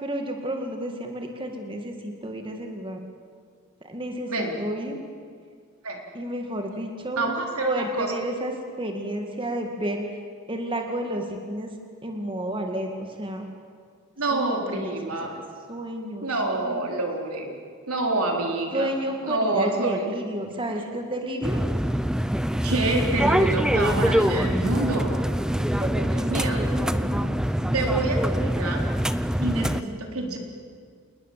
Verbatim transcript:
Pero yo por lo menos decía, marica, yo necesito ir a ese lugar. O sea, necesito Ven, ir ven. y mejor dicho, Vamos a hacer una poder tener cosa. esa experiencia de ver el lago de los cisnes en modo ballet. O sea, No, sueños, o prima. sea, sueños. No, Lore. No, amiga. Sueño con ir No, al sorry. delirio. ¿Sabes qué es delirio? ¿Qué? Five minutes to do. Mira, te voy a explicar y necesito que